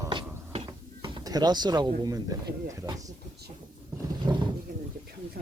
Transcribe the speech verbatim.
테라스라고 보면 되네. 테라스. 여기는 이제 평상.